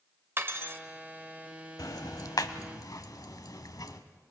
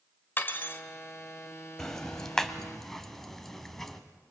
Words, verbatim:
(no speech)